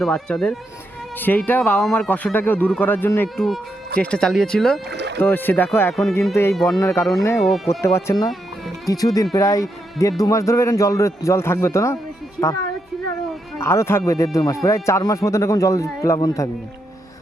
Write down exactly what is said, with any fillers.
বাচ্চাদের, সেইটা বাবা মার কষ্টটাকেও দূর করার জন্য একটু চেষ্টা চালিয়েছিল। তো সে দেখো এখন কিন্তু এই বন্যার কারণে ও করতে পারছেন না। কিছুদিন প্রায় দেড় দু মাস ধরে এরকম জল জল থাকবে তো না, আরও থাকবে দেড় দু মাস, প্রায় চার মাস মতন এরকম জল প্লাবন থাকবে।